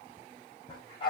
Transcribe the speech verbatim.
(no speech)